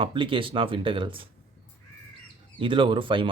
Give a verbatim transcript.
application of integrals இதில் ஒரு five